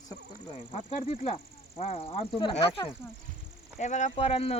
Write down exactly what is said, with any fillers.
हात कर तिथला. हा आणतो. हे बघा पोरांनो,